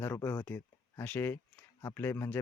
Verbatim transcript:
हजार रुपये होतील. असे आपले म्हणजे